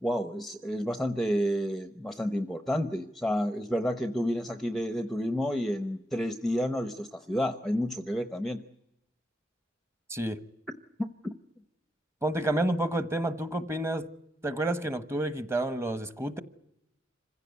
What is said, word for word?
Wow, es, es bastante, bastante importante. O sea, es verdad que tú vienes aquí de, de turismo y en tres días no has visto esta ciudad. Hay mucho que ver también. Sí. Ponte cambiando un poco de tema, ¿tú qué opinas? ¿Te acuerdas que en octubre quitaron los scooters?